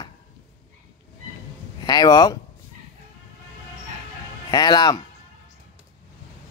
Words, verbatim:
hai mươi bốn, hai mươi lăm,